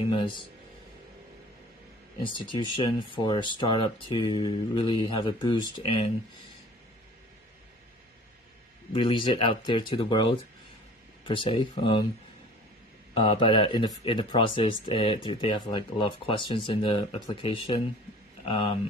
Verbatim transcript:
IMA's institution for a startup to really have a boost and release it out there to the world, per se. Um, uh, but uh, in the in the process, they, they have like a lot of questions in the application, um,